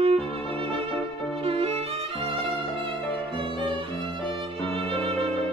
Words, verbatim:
(no speech)